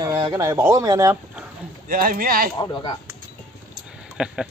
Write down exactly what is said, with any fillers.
Cái này bổ lắm nha anh em. Dạ mía ai? Bổ được à.